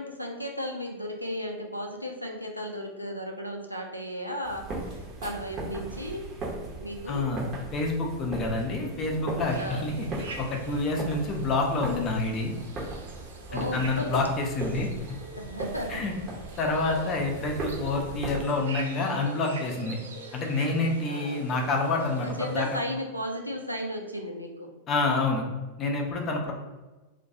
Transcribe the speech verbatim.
ఇలాంటి సంకేతాలు మీకు దొరికాయి అంటే పాజిటివ్ సంకేతాలు దొరిక దొరకడం స్టార్ట్ అయ్యాయా తన వైపు నుంచి మీకు? ఆ! ఫేస్‌బుక్ ఉంది గదండీ! ఫేస్‌బుక్‌లో ఆ! యాక్చువల్లీ ఒక రెండు ఇయర్స్ నుంచి బ్లాక్‌లో ఉంది నా ఐడీ. అంటే తను నన్ను ఓకే. బ్లాక్ చేసింది. తర్వాత ఎప్పుడైతే ఫోర్త్ ఇయర్‌లో ఉండంగా అన్‌బ్లాక్ చేసింది. అంటే నేనేంటి నాకు అలవాటనమాట చిన్న పద్దాక సైన్ పాజిటివ్ సైన్ వచ్చింది మీకు. ఆ! అవును. నేనెప్పుడు తన ప్రొ